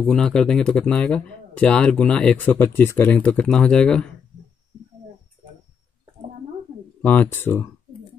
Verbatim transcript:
गुना कर देंगे तो कितना आएगा, चार गुना एक सौ पच्चीस करेंगे तो कितना हो जाएगा, पाँच सौ।